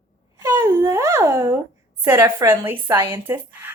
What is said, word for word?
Hello, said a friendly scientist.